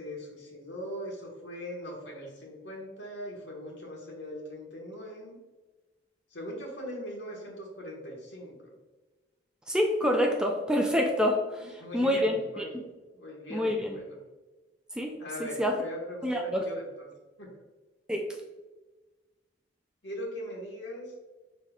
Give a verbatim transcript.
Se suicidó, eso fue, no fue en el cincuenta y fue mucho más allá del treinta y nueve. Según yo fue en el mil novecientos cuarenta y cinco. Sí, correcto, perfecto. Muy Muy bien, bien, bueno, muy muy bien, bien. bueno. Sí, A sí, sí, ver, te voy a preguntar yo entonces. Sí. Quiero que me digas